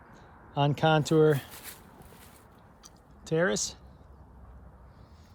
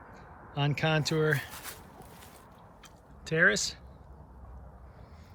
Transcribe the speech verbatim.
on Contour Terrace.